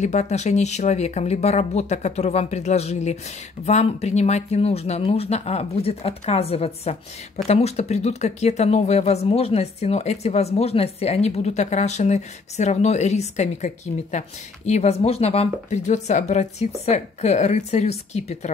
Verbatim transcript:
либо отношения с человеком, либо работа, которую вам предложили, вам принимать не нужно. Нужно а, будет отказываться, потому что придут какие-то новые возможности, но эти возможности, они будут окрашены все равно рисками какими-то. И, возможно, вам придется обратиться к рыцарю скипетров.